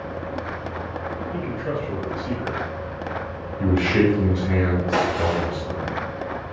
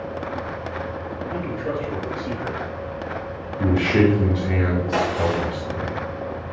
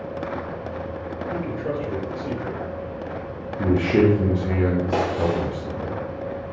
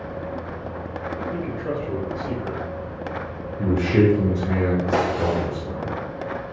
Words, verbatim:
Who can you trust you with a secret? He was shaking his hands helplessly.